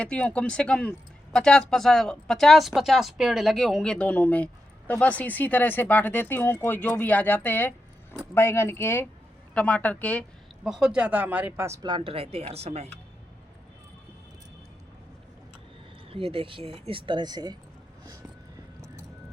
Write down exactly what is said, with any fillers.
कहती हूँ कम से कम पचास पचास पचास पेड़ लगे होंगे दोनों में। तो बस इसी तरह से बांट देती हूँ, कोई जो भी आ जाते हैं बैंगन के, टमाटर के। बहुत ज़्यादा हमारे पास प्लांट रहते हैं हर समय। ये देखिए इस तरह से